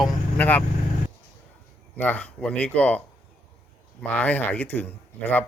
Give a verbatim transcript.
นะครับนะวันนี้ก็มาให้หายคิดถึงนะครับ